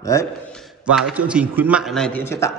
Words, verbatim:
Đấy, và cái chương trình khuyến mại này thì em sẽ tặng